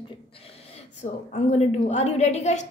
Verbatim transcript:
So I'm gonna do, are you ready guys?